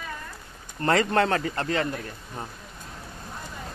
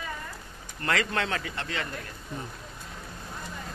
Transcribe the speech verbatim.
महिब my अभी अंदर गया। हाँ